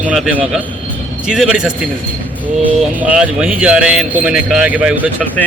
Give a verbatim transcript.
बनाते हैं वहाँ का, चीज़ें बड़ी सस्ती मिलती हैं। तो हम आज वहीं जा रहे हैं। इनको मैंने कहा कि भाई उधर चलते हैं।